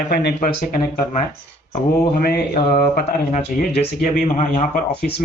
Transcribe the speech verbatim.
Wifi network से connect करना है वो हमें पता रहना चाहिए। जैसे कि अभी यहाँ पर ऑफिस में